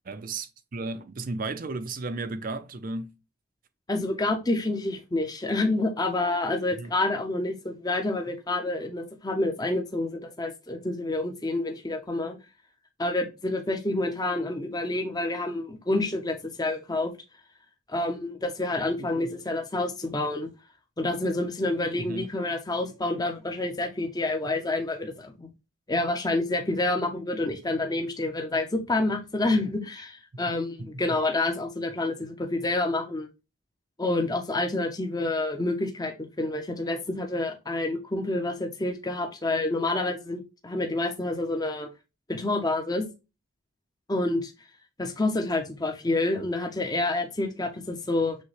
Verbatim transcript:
Ja, bist du da ein bisschen weiter oder bist du da mehr begabt oder? Also begabt definitiv nicht. Aber also jetzt Mhm. gerade auch noch nicht so weiter, weil wir gerade in das Apartment jetzt eingezogen sind. Das heißt, jetzt müssen wir wieder umziehen, wenn ich wieder komme. Aber wir sind tatsächlich momentan am Überlegen, weil wir haben ein Grundstück letztes Jahr gekauft, ähm, dass wir halt anfangen, nächstes Jahr das Haus zu bauen. Und da sind wir so ein bisschen am Überlegen, wie Mhm. können wir das Haus bauen. Da wird wahrscheinlich sehr viel D I Y sein, weil wir das er wahrscheinlich sehr viel selber machen würde und ich dann daneben stehen würde und sage, super, machst du dann. Ähm, genau, aber da ist auch so der Plan, dass wir super viel selber machen und auch so alternative Möglichkeiten finden. Weil ich hatte letztens hatte ein Kumpel was erzählt gehabt, weil normalerweise sind, haben ja die meisten Häuser so eine Betonbasis und das kostet halt super viel. Und da hatte er erzählt gehabt, dass es so